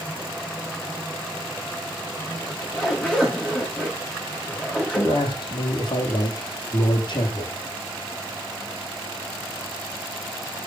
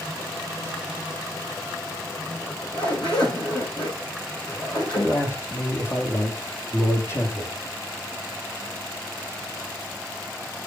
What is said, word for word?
Who asked me if I liked Lord Cheddar?